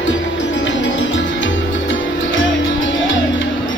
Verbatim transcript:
(no speech)